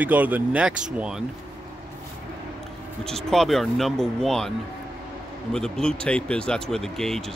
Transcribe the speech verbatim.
We go to the next one, which is probably our number one, and where the blue tape is, that's where the gauge is.